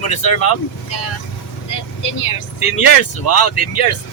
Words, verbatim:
mo na, sir, ma'am? Uh, ten years. ten years? Wow, ten years.